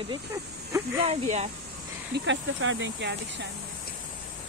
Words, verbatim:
Güzel bir yer. Birkaç sefer denk geldik Şenli'ye.